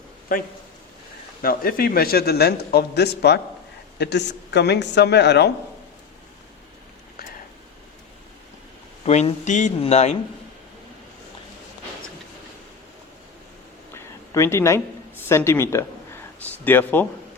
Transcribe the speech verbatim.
Fine. Now if we measure the length of this part, it is coming somewhere around twenty-nine centimeter. Therefore